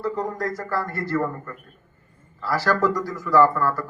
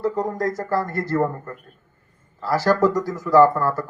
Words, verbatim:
करून द्यायचं काम हे जीवाणू करतील. अशा पद्धतीने सुद्धा आपण आता